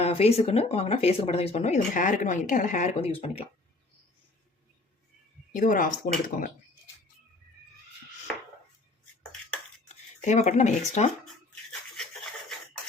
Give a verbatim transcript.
ஃபேஸுக்குன்னு வாங்கினா ஃபேஸுக்கு மட்டும் தான் யூஸ் பண்ணணும். இது வந்து ஹேருக்குன்னு வாங்கியிருக்கேன், அதனால் ஹேருக்கு வந்து யூஸ் பண்ணிக்கலாம். இது ஒரு ஹாஃப் ஸ்பூன் எடுத்துக்கோங்க. தேவைப்பட்டு நம்ம எக்ஸ்ட்ரா